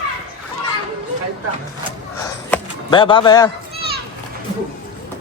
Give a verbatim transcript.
Bé, ba bé.